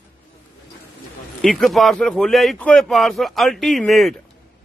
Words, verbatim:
ਇੱਕ ਪਾਰਸਲ ਖੋਲਿਆ, ਇੱਕੋ ਹੀ ਪਾਰਸਲ ਅਲਟੀਮੇਟ